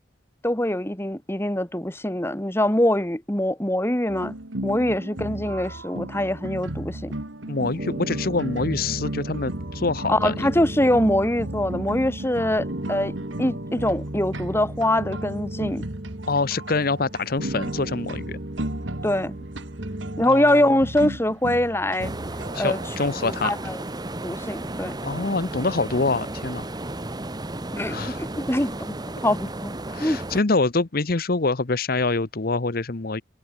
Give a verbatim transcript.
都会有一定一定的毒性的。你知道魔芋魔魔芋吗？魔芋也是根茎类食物，它也很有毒性。魔芋我只吃过魔芋丝，就他们做好的。哦，它就是用魔芋做的。魔芋是呃一一种有毒的花的根茎。哦，是根，然后把它打成粉做成魔芋。对，然后要用生石灰来呃中和它的毒性。对。哦，你懂得好多啊！天哪。好多。真的我都没听说过，好比山药有毒啊，或者是魔芋。